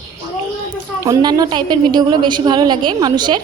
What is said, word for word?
অন্যান্য টাইপের ভিডিওগুলো বেশি ভালো লাগে মানুষের।